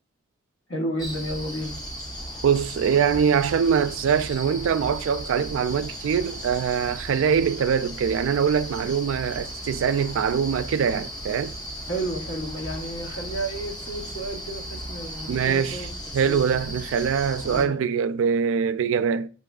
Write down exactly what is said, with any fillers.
حلو جدا، يلا بينا. بص، يعني عشان ما تزهقش انا وانت ما اقعدش اقطع عليك معلومات كتير، آه خليها ايه بالتبادل كده، يعني انا اقول لك معلومه تسالني في معلومه كده، يعني فاهم. حلو حلو، ما يعني خليها ايه صيغة سؤال كده بحيث ن- نجيبها ماشي، تاني في حلو السؤال. ده نخليها سؤال بإج- ب- باجابات.